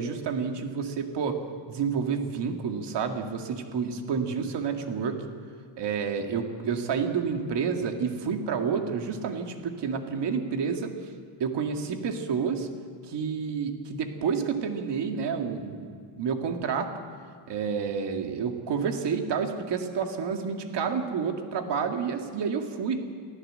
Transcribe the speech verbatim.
justamente você, pô, desenvolver vínculos, sabe? Você, tipo, expandir o seu network. É, eu, eu saí de uma empresa e fui para outra justamente porque na primeira empresa eu conheci pessoas que, que depois que eu terminei, né, o, o meu contrato, é, eu conversei e tal, expliquei a situação, elas me indicaram para o outro trabalho e, e aí eu fui.